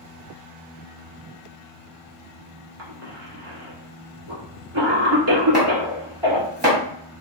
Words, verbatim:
(no speech)